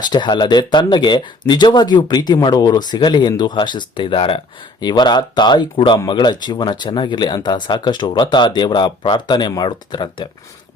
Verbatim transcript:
ಅಷ್ಟೇ ಅಲ್ಲದೆ ತನ್ನಗೆ ನಿಜವಾಗಿಯೂ ಪ್ರೀತಿ ಮಾಡುವವರು ಸಿಗಲಿ ಎಂದು ಆಶಿಸುತ್ತಿದ್ದಾರೆ. ಇವರ ತಾಯಿ ಕೂಡ ಮಗಳ ಜೀವನ ಚೆನ್ನಾಗಿರಲಿ ಅಂತ ಸಾಕಷ್ಟು ವ್ರತ ದೇವರ ಪ್ರಾರ್ಥನೆ ಮಾಡುತ್ತಿದ್ದರಂತೆ.